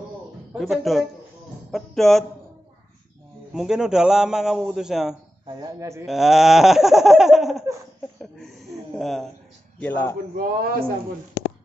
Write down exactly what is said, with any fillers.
Dia pedot. Pedot. Mungkin udah lama kamu putusnya. Kayaknya sih. Gila. Ampun bos, ampun.